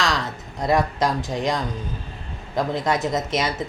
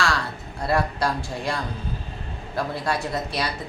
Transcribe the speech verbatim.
रक्तं च यं. Rabuni Kajagat Kyant